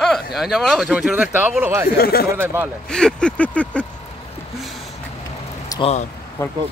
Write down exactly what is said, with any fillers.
Ah, andiamo là, facciamo il giro del tavolo, vai, guarda le balle. Ah, qualcosa.